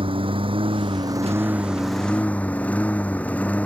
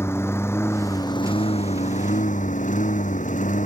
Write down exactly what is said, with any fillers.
(no speech)